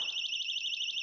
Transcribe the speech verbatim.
(no speech)